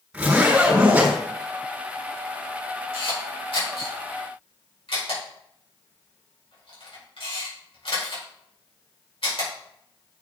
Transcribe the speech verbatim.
(no speech)